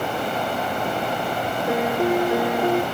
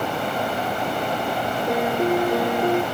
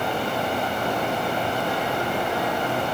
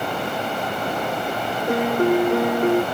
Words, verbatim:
(no speech)